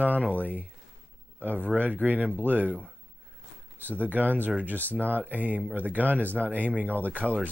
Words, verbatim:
horizontally of red, green, and blue. So the guns are just not aim, or the gun is not aiming all the colors